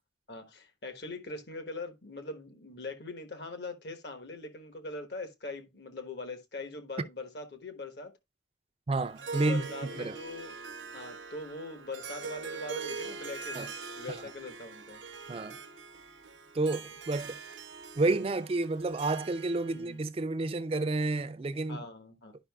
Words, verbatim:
हाँ, एक्चुअली कृष्ण का कलर मतलब ब्लैक भी नहीं था। हाँ मतलब थे सांवले, लेकिन उनका कलर था स्काई, मतलब वो वाला स्काई जो बर, बरसात होती है, बरसात। हाँ, तो मेन बरसात में वो, हाँ तो वो बरसात वाले जो बादल होते हैं ना ब्लैकिश, हाँ वैसा हाँ कलर था उनका। हाँ। तो बट वही ना कि मतलब आजकल के लोग इतनी हम्म, डिस्क्रिमिनेशन कर रहे हैं, लेकिन हाँ हाँ